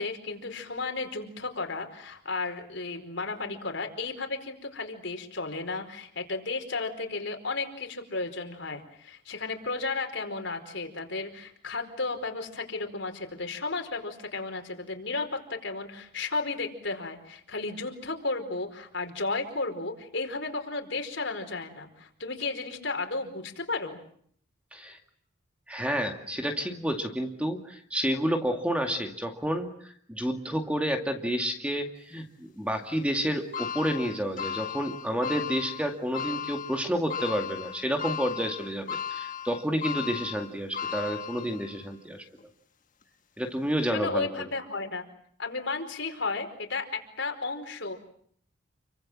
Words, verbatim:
দেশ কিন্তু সমানে যুদ্ধ করা আর এই মারামারি করা এইভাবে কিন্তু খালি দেশ চলে না। একটা দেশ চালাতে গেলে অনেক কিছু প্রয়োজন হয়। সেখানে প্রজারা কেমন আছে, তাদের খাদ্য ব্যবস্থা কিরকম আছে, তাদের সমাজ ব্যবস্থা কেমন আছে, তাদের নিরাপত্তা কেমন, সবই দেখতে হয়। খালি যুদ্ধ করব আর জয় করব এইভাবে কখনো দেশ চালানো যায় না। তুমি কি এই জিনিসটা আদৌ বুঝতে পারো? হ্যাঁ, সেটা ঠিক বলছো, কিন্তু সেগুলো কখন আসে? যখন যুদ্ধ করে একটা দেশকে বাকি দেশের ওপরে নিয়ে যাওয়া যায়, যখন আমাদের দেশকে আর কোনোদিন কেউ প্রশ্ন করতে পারবে না, সেরকম পর্যায়ে চলে যাবে, তখনই কিন্তু দেশে শান্তি আসবে। তার আগে কোনোদিন দেশে শান্তি আসবে না। এটা তুমিও জানো আসলে ভালো করে। ওইভাবে হয় না। আমি মানছি হয় এটা একটা অংশ,